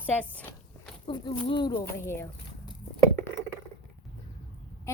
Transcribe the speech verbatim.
Access with the root over here.